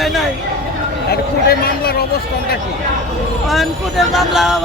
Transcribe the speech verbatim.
নাই। আর কোর্টে মামলার অবস্থানটা কি? কোর্টের মামলা